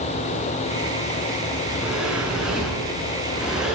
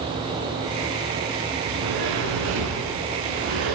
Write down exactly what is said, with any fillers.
(no speech)